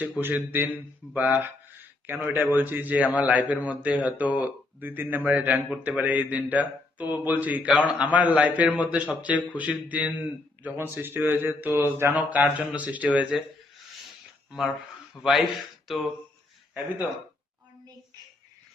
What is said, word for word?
খুশির দিন, বা কেন এটা বলছি যে আমার লাইফের মধ্যে হয়তো দুই তিন নম্বরে র্যাঙ্ক করতে পারে এই দিনটা। তো বলছি কারণ আমার লাইফের মধ্যে সবচেয়ে খুশির দিন যখন সৃষ্টি হয়েছে, তো জানো কার জন্য সৃষ্টি হয়েছে? আমার ওয়াইফ। তো হ্যাপি তো?